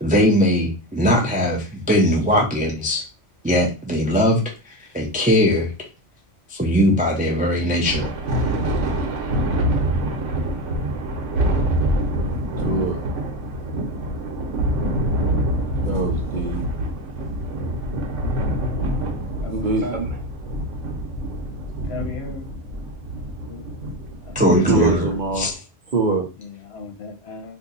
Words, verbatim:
They may not have been Nuwaubians, yet they loved and cared for you by their very nature. Cool. That was deep. I'm losing. Have you ever? Tour, tour. Tour. Yeah, I was at.